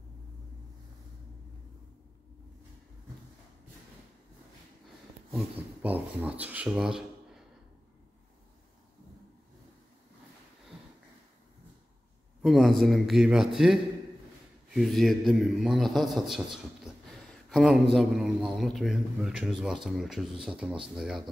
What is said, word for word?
Orada balkona çıxışı var. Bu mənzilin qiyməti yüz yeddi min manata satışa çıxıbdır. Kanalımıza abunə olmağı unutmayın. Mülkünüz varsa mülkünüzün satılmasında yardım